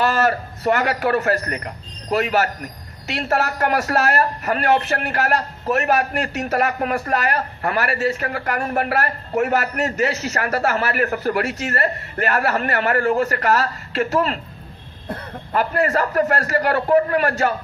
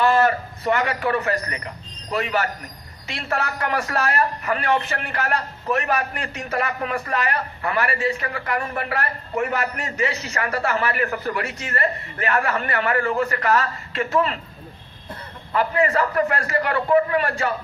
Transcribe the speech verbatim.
और स्वागत करो फैसले का, कोई बात नहीं। तीन तलाक का मसला आया, हमने ऑप्शन निकाला, कोई बात नहीं। तीन तलाक का मसला आया, हमारे देश के अंदर कानून बन रहा है, कोई बात नहीं। देश की शांतता हमारे लिए सबसे बड़ी चीज है, लिहाजा हमने हमारे लोगों से कहा कि तुम अपने हिसाब से फैसले करो, कोर्ट में मत जाओ।